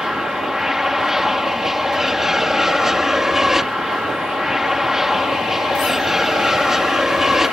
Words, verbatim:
(no speech)